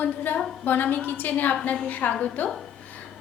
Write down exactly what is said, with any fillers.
বন্ধুরা, বনামি কিচেনে আপনাদের স্বাগত।